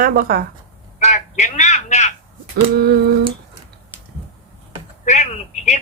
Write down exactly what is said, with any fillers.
งามบ่ค่ะเขียนงามงามอืมเส้นคิด